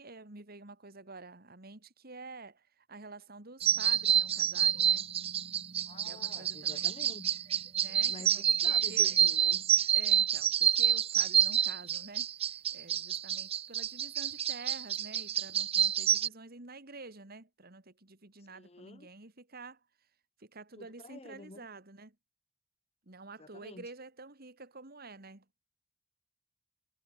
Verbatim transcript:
eh, me veio uma coisa agora à mente, que é a relação dos padres não casarem, né? Que é uma coisa exatamente. Também, né? Mas você sabe por quê, né? É, então, porque os padres não casam, né? É justamente pela divisão de terras, né? E para não, não ter divisões na igreja, né? Para não ter que dividir nada Sim. com ninguém e ficar, ficar tudo, tudo ali centralizado, ele, né? né? Não à toa a igreja é tão rica como é, né?